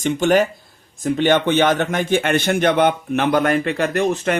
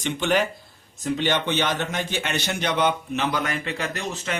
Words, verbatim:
Simple है। Simply आपको याद रखना है कि एडिशन जब आप नंबर लाइन पे करते हो उस टाइम